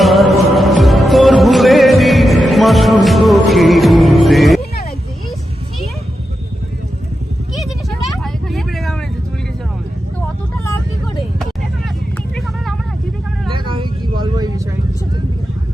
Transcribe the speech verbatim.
তোর ভুলেরই মাসুল তোকে ভুলতে অতটা লাভ কি করে?